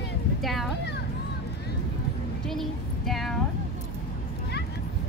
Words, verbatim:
Down. Jenny, down.